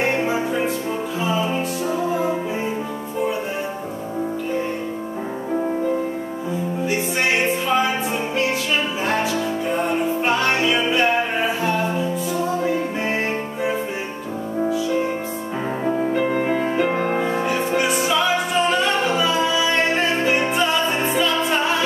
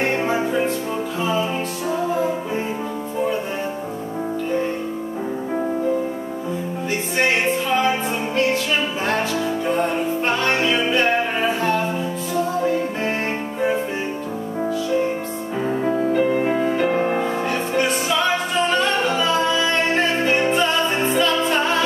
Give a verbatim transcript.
My prince will come, so I'll wait for that day. They say it's hard to meet your match, gotta find your better half, so we make perfect shapes. If the stars don't align, if it doesn't stop time,